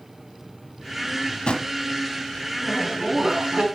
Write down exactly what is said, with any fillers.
(no speech)